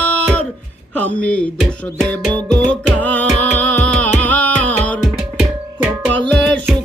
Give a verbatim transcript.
আমি দোষ দেব গো কার? কপালে